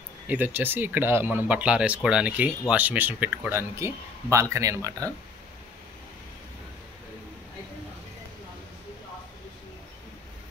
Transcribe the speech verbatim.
ఇది వచ్చేసి ఇక్కడ మనం బట్టలు ఆరేసుకోవడానికి, వాషింగ్ మిషన్ పెట్టుకోవడానికి బాల్కనీ అనమాట.